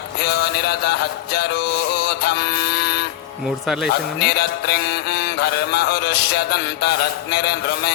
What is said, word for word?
మూడు సార్లు